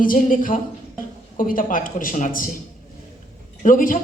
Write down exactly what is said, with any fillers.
নিজের লেখা কবিতা পাঠ করে শোনাচ্ছি। রবি ঠাকুর